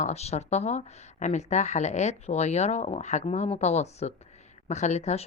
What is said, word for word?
قشرتها عملتها حلقات صغيرة وحجمها متوسط، ما خليتهاش